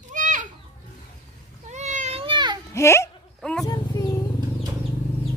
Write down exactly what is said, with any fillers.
Hé? Selfie.